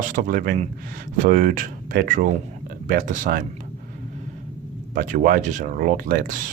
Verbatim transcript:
Cost of living, food, petrol, about the same, but your wages are a lot less.